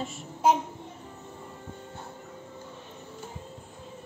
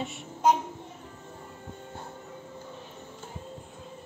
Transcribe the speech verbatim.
Ten.